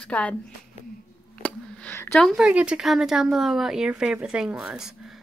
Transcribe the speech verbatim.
God. Don't forget to comment down below what your favorite thing was.